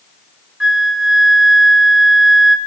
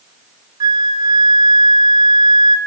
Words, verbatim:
(no speech)